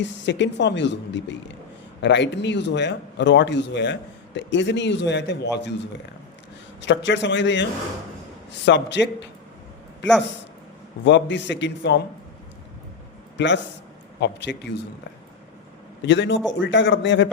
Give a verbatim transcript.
Second form use ਹੁੰਦੀ ਪਈ ਹੈ। ਰਾਈਟ ਨਹੀਂ ਯੂਜ਼ ਹੋਇਆ, ਰੌਟ ਯੂਜ਼ ਹੋਇਆ, ਤੇ ਇਜ਼ ਨਹੀਂ ਯੂਜ਼ ਹੋਇਆ, ਤੇ ਵਾਜ਼ ਯੂਜ਼ ਹੋਇਆ। ਸਟਰਕਚਰ ਸਮਝਦੇ ਹਾਂ, ਸਬਜੈਕਟ ਪਲੱਸ ਵਰਬ ਦੀ second farm plus object use ਹੁੰਦਾ ਹੈ। ਤੇ ਜਦੋਂ ਇਹਨੂੰ ਆਪਾਂ ਉਲਟਾ ਕਰਦੇ ਹਾਂ ਫਿਰ